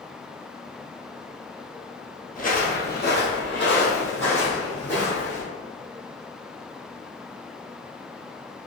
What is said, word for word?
(no speech)